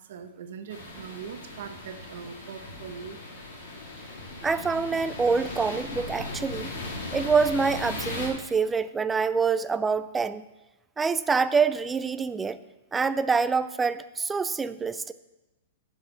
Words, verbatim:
Self, isn't it? Uh, what sparked that uh, for, for you? I found an old comic book actually. It was my absolute favorite when I was about ten. I started rereading it, and the dialogue felt so simplistic.